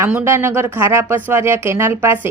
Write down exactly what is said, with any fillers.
આમુંડાનગર ખારા પસવારિયા કેનાલ પાસે